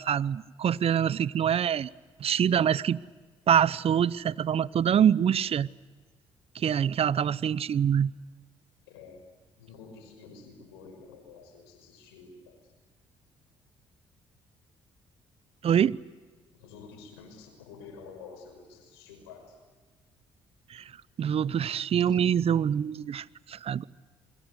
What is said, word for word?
considerando assim que não é tida, mas que passou, de certa forma, toda a angústia que, a- que ela estava sentindo, né? É, os outros filmes que tu foi pela Croácia você assistiu e quais? Oi? Os outros filmes que você foi pela Croácia você assistiu quais? Dos outros filmes, eu vi. Deixa eu pensar agora.